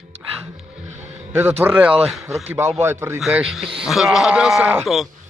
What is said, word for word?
Je to tvrdé, ale Rocky Balboa je tvrdý tež. Ale zvládal jsem to.